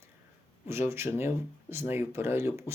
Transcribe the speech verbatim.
вже вчинив з нею перелюб у